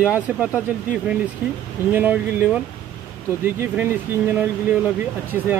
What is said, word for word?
यहाँ से पता चलती है फ्रेंड इसकी इंजन ऑयल की लेवल। तो देखिए फ्रेंड इसकी इंजन ऑयल की लेवल अभी अच्छे से